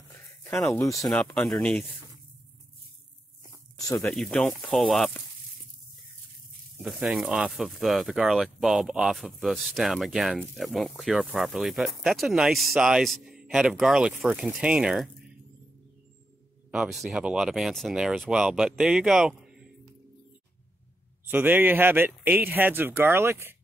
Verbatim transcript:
kind of loosen up underneath so that you don't pull up the thing off of the, the garlic bulb off of the stem. Again, it won't cure properly, but that's a nice size head of garlic for a container. Obviously have a lot of ants in there as well, but there you go. So there you have it, eight heads of garlic.